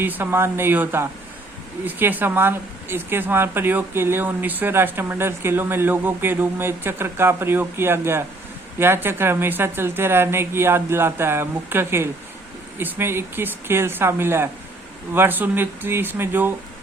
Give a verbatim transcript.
समान नहीं होता। इसके समान इसके समान प्रयोग के लिए उन्नीसवें राष्ट्रमंडल खेलों में लोगों के रूप में चक्र का प्रयोग किया गया। यह चक्र हमेशा चलते रहने की याद दिलाता है। मुख्य खेल, इसमें इक्कीस खेल शामिल है। वर्ष उन्नीस सौ तीस में जो